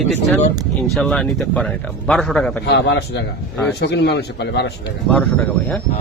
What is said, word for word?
ইনশাল্লাহ নিতে পারেন। এটা বারোশো টাকা থাকে। বারোশো টাকা শৌখিন মানুষে পালে বারোশো টাকা বারোশো টাকা ভাই। হ্যাঁ